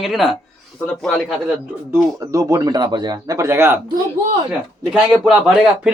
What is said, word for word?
ना तो पूरा लिखा दो दो बोर्ड मिटाना पड़ जाएगा, नहीं पड़ जाएगा? दो बोर्ड लिखाएंगे पूरा भरेगा फिर